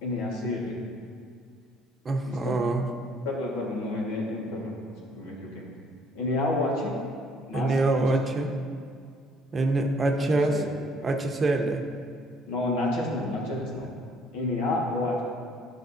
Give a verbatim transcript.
Ini así, Aham. pardon, pardon, no, ini, pardon, scusami, mi equivoqué. Ini Awachi, más, N-A-O-H. N-H-S. H C L. no, Nachas no, Nachas no. Ini Awachi.